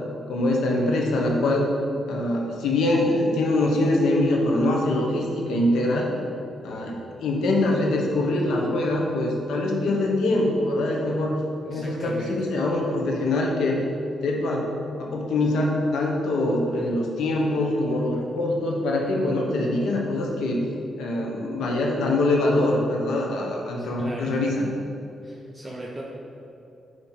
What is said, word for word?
como esta empresa, la cual, ah, si bien tiene nociones de envío, pero no hace logística integral, ah, intenta redescubrir la rueda, pues tal vez pierde tiempo, ¿verdad? Es mejor, en ese caso, sí que sea un profesional que sepa a optimizar tanto eh, los tiempos como los costos para que, bueno, se dediquen a cosas que eh, vayan dándole valor, ¿verdad? A- a- al trabajo que Claro, realizan. sobre todo